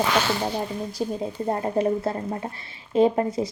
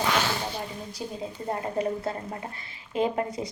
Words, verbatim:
తప్పకుండా వాటి నుంచి మీరైతే దాటగలుగుతారనమాట. ఏ పని చేసినా